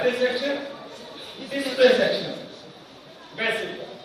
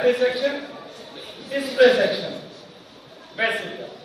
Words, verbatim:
section, display section. Basic.